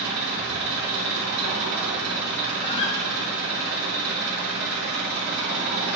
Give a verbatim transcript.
(no speech)